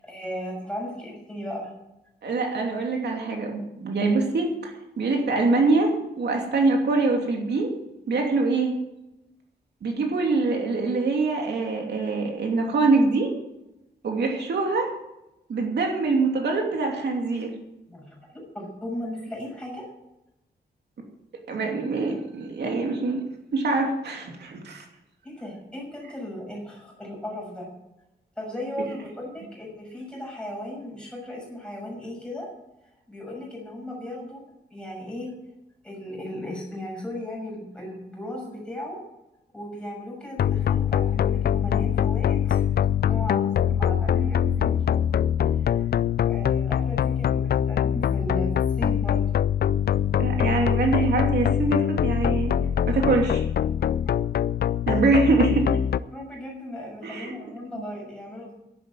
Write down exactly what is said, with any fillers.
آه، طب عندك ايه تاني بقى؟ لا انا اقول لك على حاجه. يعني بصي، بيقولك في المانيا واسبانيا وكوريا والفلبين بياكلوا ايه؟ بيجيبوا ال- ال- اللي هي آه، آه، النقانق دي، وبيحشوها بالدم المتجرد بتاع الخنزير. طب هم مش لاقيين حاجة؟ م- م- يعني مش مش عارفه. ايه ده؟ ايه بجد ال- الخ- القرف ده؟ طب زي برضه بيقولك ان في كده حيوان مش فاكرة اسمه حيوان ايه كده، بيقولك ان هم بياخدوا يعني ايه ال ال اس- يعني سوري يعني ال- البراز بتاعه، وبيعملوه كده بيدخلوه في اكل، بيقولك انه مليان فوائد. طبعا حسب المعلقة يعني فيه. آه، الأكلة دي كانت بتتقدم في ال- في الصين برضه. يعني بجد يا حبيبتي، هي السوشي فود يعني ما تاكلش. بجد. المفروض بجد ن- نخليهم يعملوا لنا دايت، يعملوا